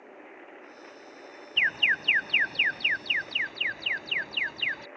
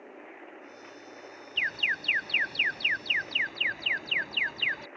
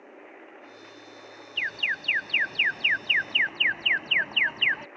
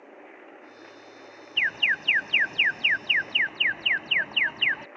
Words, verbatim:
(no speech)